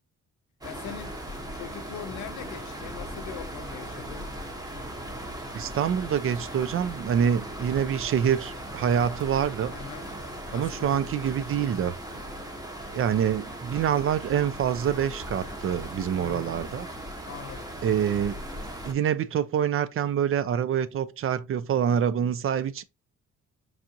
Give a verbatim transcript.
Senin çocukluğun nerede geçti? Nasıl bir ortamda yaşadın? İstanbul'da geçti hocam. Hani yine bir şehir hayatı vardı Aha. ama şu Nasıl? anki gibi değildi. Yani binalar en fazla beş kattı bizim oralarda. Anladım. Ee, Yine bir top oynarken böyle arabaya top çarpıyor falan, arabanın sahibi